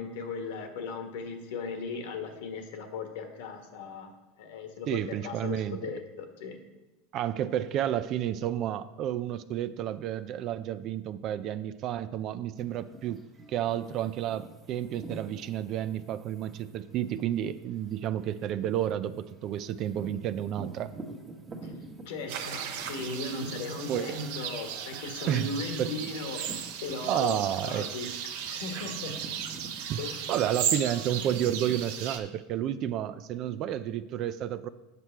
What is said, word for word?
quella, quella competizione lì alla fine se la porti a casa, eh, se lo Sì, porti a casa lo principalmente. scudetto, sì. Anche perché alla fine, insomma, eh, uno scudetto l'ha già l'ha già vinto un paio di anni fa, insomma, mi sembra più che altro anche la Champions era vicina a due anni fa con il Manchester City, quindi diciamo che sarebbe l'ora dopo tutto questo tempo vincerne un'altra. Certo, sì, io non sarei Poi, contento perché sono per- juventino, però, ah, però eh, sì. vabbè, alla fine è anche un po' di orgoglio nazionale, perché l'ultima, se non sbaglio, addirittura è stata proprio